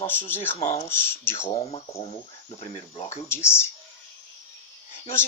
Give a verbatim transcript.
nossos irmãos de Roma, como no primeiro bloco eu disse. E os